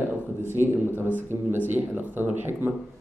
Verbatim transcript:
القديسين المتمسكين بالمسيح اللي اقتنوا الحكمة